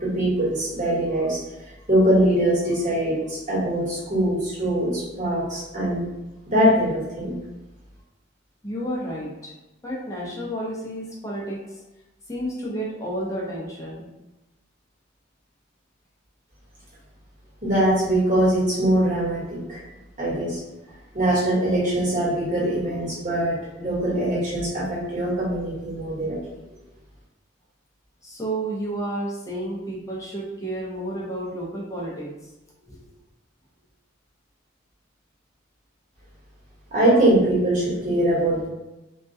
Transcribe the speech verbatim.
to people's daily lives. Local leaders decides about schools, roads, parks, and that kind of thing. You are right, but national policies, politics seems to get all the attention. That's because it's more dramatic, I guess. National elections are bigger events, but local elections affect your community more directly. So you are saying people should care more about local politics? I think people should care about